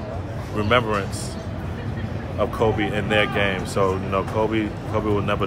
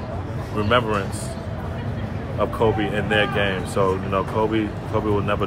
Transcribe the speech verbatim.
remembrance of Kobe in their game. So, you know, Kobe, Kobe will never